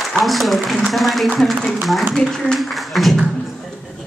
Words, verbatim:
Also, can somebody come take my picture?